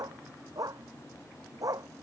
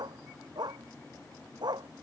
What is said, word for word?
(no speech)